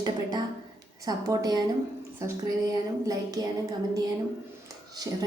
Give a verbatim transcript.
ഇഷ്ടപ്പെട്ട സപ്പോർട്ട് ചെയ്യാനും സബ്സ്ക്രൈബ് ചെയ്യാനും ലൈക്ക് ചെയ്യാനും കമൻറ്റ് ചെയ്യാനും ഷെയർ